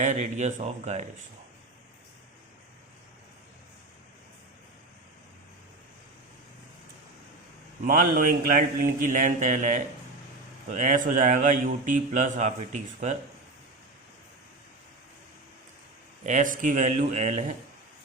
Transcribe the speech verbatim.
Radius of gyration. मान लो inclined plane की length L है तो एस हो जाएगा U T plus half A T square. S की वैल्यू एल है